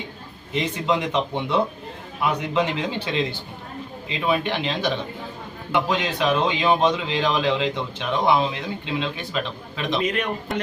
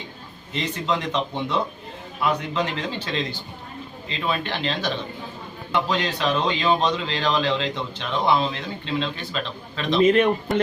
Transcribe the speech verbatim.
ఏ సిబ్బంది తప్పు ఉందో ఆ సిబ్బంది మీద మేము చర్య తీసుకుంటాం. ఎటువంటి అన్యాయం జరగదు. తప్పు చేశారో ఈమె బదులు వేరే వాళ్ళు ఎవరైతే వచ్చారో ఆమె మీద మేము క్రిమినల్ కేసు పెట్ట పెడతాం.